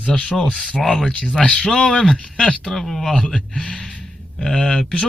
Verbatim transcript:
За що, сволочі, за що ви мене штрафували? Е, пішов